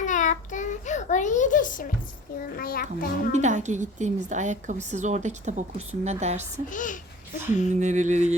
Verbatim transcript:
Ne yaptığını orayı değiştirmek istiyorum ayaklarımı. Tamam. Bir dahaki gittiğimizde ayakkabısız orada kitap okursun, ne dersin? Şimdi nereleri